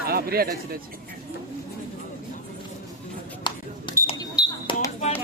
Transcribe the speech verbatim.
ah Priya touch touch